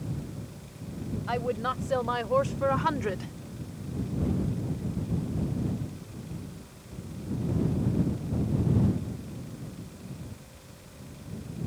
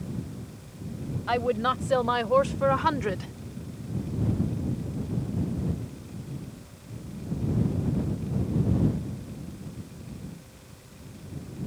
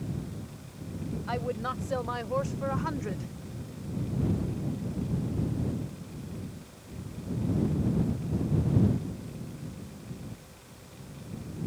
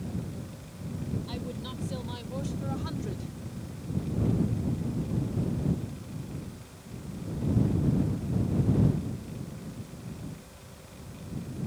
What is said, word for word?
I would not sell my horse for a hundred.